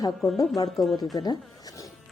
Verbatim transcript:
ಹಾಕ್ಕೊಂಡು ಮಾಡ್ಕೋಬೋದು ಇದನ್ನು.